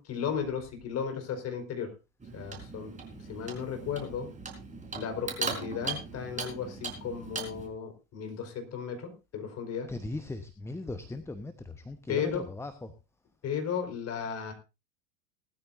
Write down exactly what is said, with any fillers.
kilómetros y kilómetros hacia el interior. O sea, son, si mal no recuerdo, la profundidad está en algo así como mil doscientos metros de profundidad. ¿Qué dices? mil doscientos metros, un kilómetro pero, abajo. Pero la,